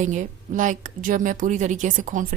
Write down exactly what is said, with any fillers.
like like, जब मैं पूरी तरीके से कॉन्फिडेंट